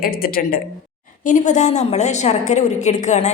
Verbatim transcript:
എടുത്തിട്ടുണ്ട്. ഇനിയിപ്പോൾ ഇതാ നമ്മൾ ശർക്കര ഉരുക്കിയെടുക്കുകയാണ്.